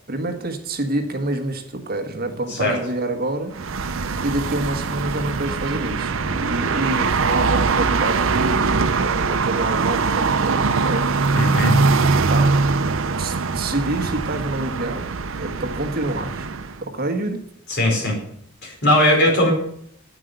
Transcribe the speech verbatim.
Primeiro tens de decidir que é mesmo isto que tu queres, não é para me parar de ligar agora e daqui a uma semana já não queres fazer isso. E no final já não quero estar aqui. Decidiste e estás-me a ligar, é para continuar, ok? Sim, sim. Não, eu estou...